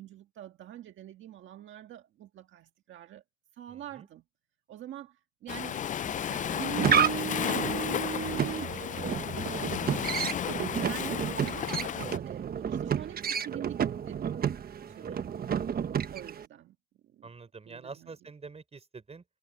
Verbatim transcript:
oyunculukta daha önce denediğim alanlarda mutlaka istikrarı Hı hı. sağlardım. O zaman yani O yüzden, ımm, Anladım. Yani, aslında dinlenemedim. senin demek istediğin